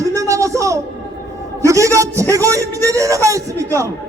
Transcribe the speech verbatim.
두 명 남아서 여기가 최고의 민원이 나가 있습니까?